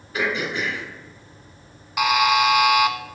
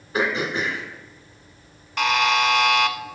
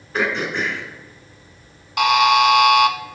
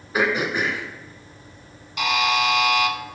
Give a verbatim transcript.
(no speech)